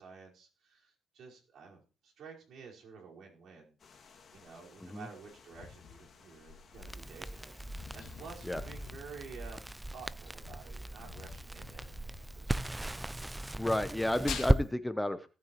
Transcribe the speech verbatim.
science just, uh, strikes me as sort of a win-win, you know, no Mhm. matter which direction you you're gonna be taking it, and plus you're Yeah. being very, um, thoughtful about it, you're not rushing into anything at this point. Right, yeah, I've been I've been thinking about it f